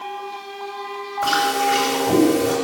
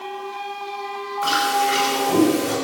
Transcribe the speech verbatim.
(no speech)